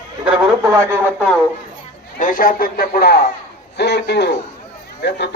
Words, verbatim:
ಇದರ ವಿರುದ್ಧವಾಗಿ ಇವತ್ತು ದೇಶಾದ್ಯಂತ ಕೂಡ ಸಿಐಟಿಯು ನೇತೃತ್ವ